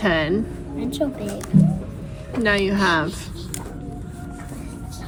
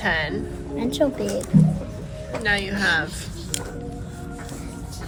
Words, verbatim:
ten. I'm so big. Now you have